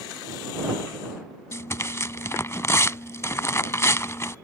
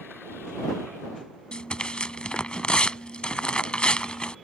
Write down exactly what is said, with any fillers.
(no speech)